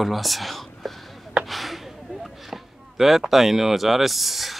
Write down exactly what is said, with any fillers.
걸로 왔어요. 됐다 이놈, 잘했어.